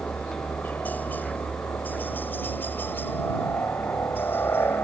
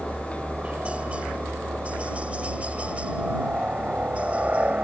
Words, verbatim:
(no speech)